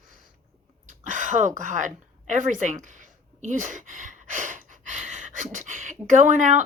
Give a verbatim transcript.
oh God, everything. You going out